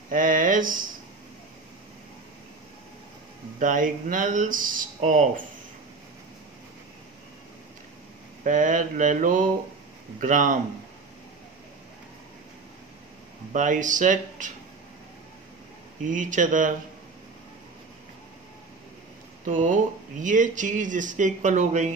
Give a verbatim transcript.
as diagonals of parallelogram bisect each other, तो ये चीज इसके इक्वल हो गई।